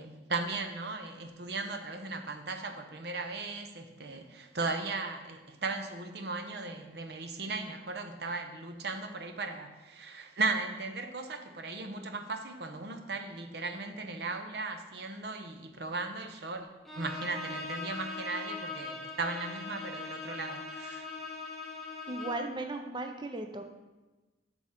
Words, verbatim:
también, ¿no? Estudiando a través de una pantalla por primera vez, este, todavía estaba en su último año de, de medicina y me acuerdo que estaba luchando por ahí para, nada, entender cosas que por ahí es mucho más fácil cuando uno está literalmente en el aula haciendo y, y probando, y yo, imagínate, lo entendía más que nadie porque estaba en la misma pero del otro lado. Igual, menos mal que le tocó